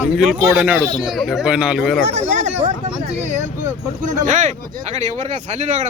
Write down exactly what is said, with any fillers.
single code అని అడుగుతున్నారు డెబ్బై నాలుగు వేలు అక్కడ ఎవరుగా సలీలు అక్కడ